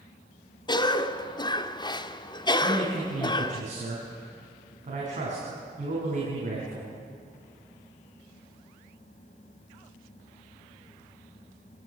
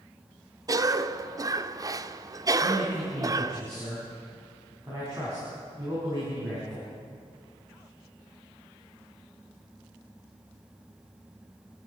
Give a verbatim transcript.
I may think you approach you, sir, but I trust you will believe me grateful.